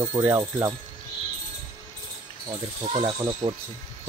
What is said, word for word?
করে উঠলাম, আমাদের খোকন এখনো করছে।